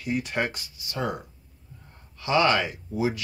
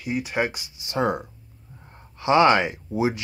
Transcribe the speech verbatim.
He texts her, "Hi, would